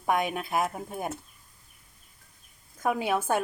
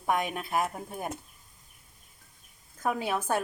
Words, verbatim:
ไปนะคะเพื่อนๆข้าวเหนียวใส่